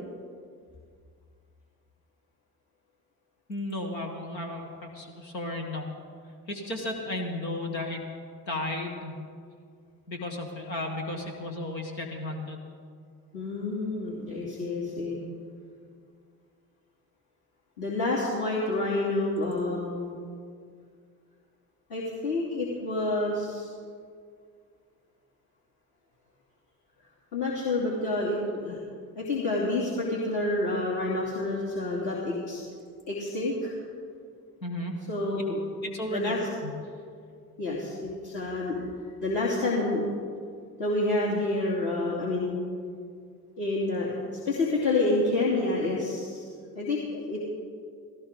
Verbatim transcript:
No, I'm, I'm, I'm so sorry. No, it's just that I know that it died because of uh, because it was always getting hunted. Mm, I see, I see. The last white rhino, um, I think it was, I'm not sure, but uh, it, I think uh, these particular uh, rhinoceros uh, got ex- extinct. Mm-hmm. It So it's the already last, extinct. yes, it's uh, the last time that we had here. Uh, I mean, in uh, specifically in Kenya is, I think it